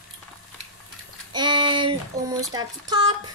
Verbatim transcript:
And almost at the top.